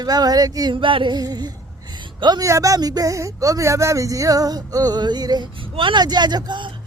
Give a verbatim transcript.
báwọn lè kí n bá rè kómi ẹ bá mi gbé kómi ẹ bá mi jí ó òòrè wọn náà jẹ́ ẹjọ́ kọ́.